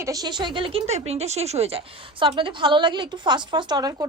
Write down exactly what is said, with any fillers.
এটা শেষ হয়ে গেলে কিন্তু এই প্রিন্টটা শেষ হয়ে যায়। সো আপনাদের ভালো লাগলে একটু ফাস্ট ফাস্ট অর্ডার